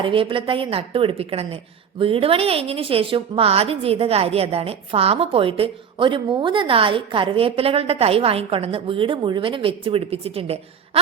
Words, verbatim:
കറിവേപ്പില തൈ നട്ടുപിടിപ്പിക്കണമെന്ന്. വീട് പണി കഴിഞ്ഞതിന് ശേഷം ആദ്യം ചെയ്ത കാര്യം അതാണ്. ഫാം പോയിട്ട് ഒരു മൂന്ന് നാല് കറിവേപ്പിലകളുടെ തൈ വാങ്ങിക്കൊണ്ടെന്ന് വീട് മുഴുവനും വെച്ച് പിടിപ്പിച്ചിട്ടുണ്ട്.